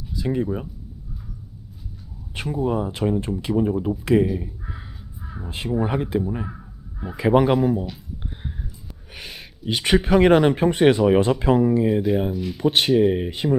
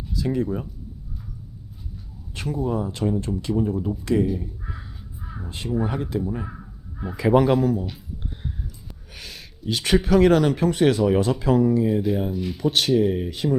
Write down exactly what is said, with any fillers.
생기고요. 층고가 저희는 좀 기본적으로 높게 시공을 하기 때문에 뭐 개방감은 뭐 이십칠 평이라는 평수에서 여섯 평에 대한 포치의 힘을